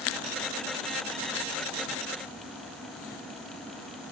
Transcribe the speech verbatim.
(no speech)